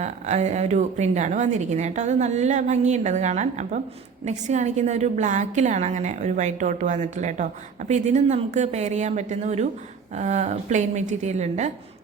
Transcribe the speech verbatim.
ഒരു പ്രിൻ്റാണ് വന്നിരിക്കുന്നത് കേട്ടോ. അത് നല്ല ഭംഗിയുണ്ട് അത് കാണാൻ. അപ്പം നെക്സ്റ്റ് കാണിക്കുന്ന ഒരു ബ്ലാക്കിലാണ് അങ്ങനെ ഒരു വൈറ്റ് ഡോട്ട് വന്നിട്ടുള്ളത് കേട്ടോ. അപ്പോൾ ഇതിനും നമുക്ക് പെയർ ചെയ്യാൻ പറ്റുന്ന ഒരു പ്ലെയിൻ മെറ്റീരിയൽ ഉണ്ട്.